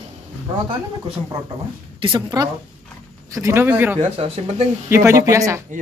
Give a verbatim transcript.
Perawatannya aku semprot apa? Disemprot? Sedina piro? Biasa, sing penting ya banyu biasa.